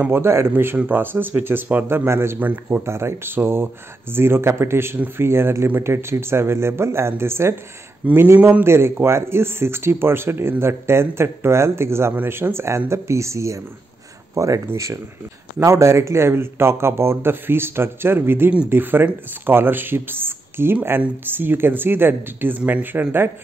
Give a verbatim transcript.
about the admission process, which is for the management quota, right? So zero capitation fee and limited seats available, and they said minimum they require is sixty percent in the tenth, twelfth examinations and the P C M for admission. Now directly I will talk about the fee structure within different scholarship scheme, and see you can see that it is mentioned that